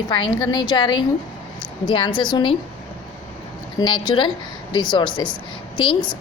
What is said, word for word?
Define करने जा रही हूँ, ध्यान से सुने। Natural resources, things